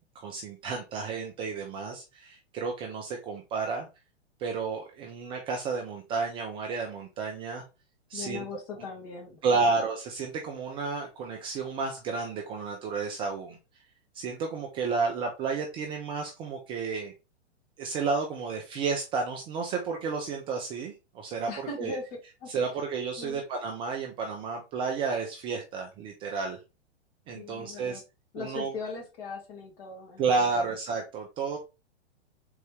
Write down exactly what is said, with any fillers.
con sin tanta gente y demás, creo que no se compara, pero en una casa de montaña, un área de montaña, Bien a siento gusto también, sí. claro, se siente como una conexión más grande con la naturaleza aún. Siento como que la la playa tiene más como que ese lado como de fiesta, no s no sé por qué lo siento así, o será porque Sí, será porque yo soy de Panamá y en Panamá playa es fiesta, literal. sí, es verdad. Entonces, Los uno festivales que hacen y todo en la claro, playa. exacto, todo